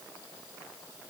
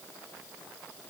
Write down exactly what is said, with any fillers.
(no speech)